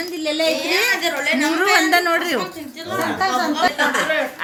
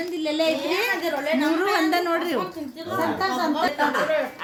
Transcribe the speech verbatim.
ದಿಲ್ಲೆಲ್ಲ ಐತ್ರಿ ಮೂರು ಒಂದ ನೋಡ್ರಿ